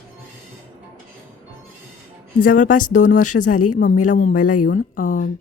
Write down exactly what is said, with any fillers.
जवळपास दोन वर्ष झाली मम्मीला मुंबईला येऊन.